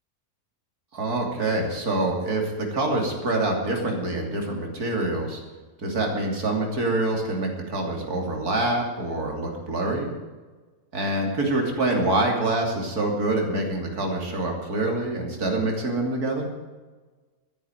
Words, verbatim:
Okay, so if the colors spread out differently in different materials, does that mean some materials can make the colors overlap or look blurry? And could you explain why glass is so good at making the colors show up clearly instead of mixing them together?